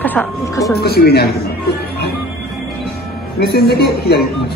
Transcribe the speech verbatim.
傘、傘少し上に上げてもらって、はい、目線だけ左に持ち